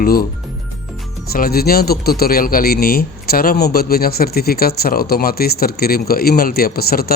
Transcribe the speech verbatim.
dulu. Selanjutnya untuk tutorial kali ini, cara membuat banyak sertifikat secara otomatis terkirim ke email tiap peserta